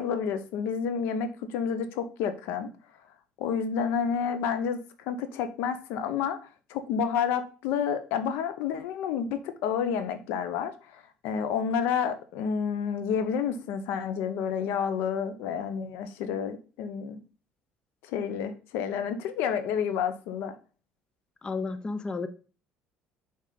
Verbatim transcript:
olabiliyorsun. Bizim yemek kültürümüze de çok yakın. O yüzden hani bence sıkıntı çekmezsin ama çok baharatlı, ya baharatlı demeyeyim ama bir tık ağır yemekler var. Ee, onlara ım, yiyebilir misin sence böyle yağlı ve hani aşırı ım, şeyli şeyler? Yani Türk yemekleri gibi aslında. Allah'tan sağlık